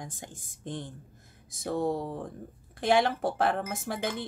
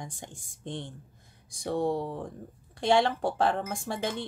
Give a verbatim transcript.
sa Spain. So, kaya lang po, para mas madali